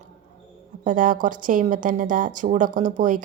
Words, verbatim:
അപ്പോൾ അതാ കുറച്ച് കഴിയുമ്പോൾ തന്നെ ഇതാ ചൂടൊക്കെ ഒന്ന് പോയി